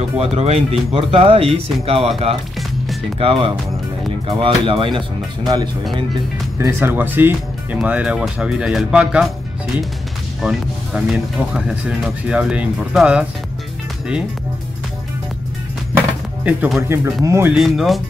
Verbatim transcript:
cuatrocientos veinte importada y se encaba acá. Se encaba, bueno, el encabado y la vaina son nacionales, obviamente. Tenés algo así, en madera de guayabira y alpaca, ¿sí? Con también hojas de acero inoxidable importadas, ¿sí? Esto, por ejemplo, es muy lindo.